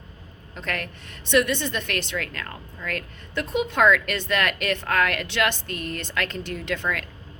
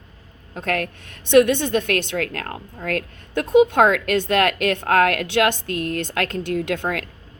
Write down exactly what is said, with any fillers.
Okay, so this is the face right now, all right? The cool part is that if I adjust these, I can do different